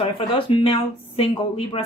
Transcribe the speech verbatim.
Sorry for those male single Libras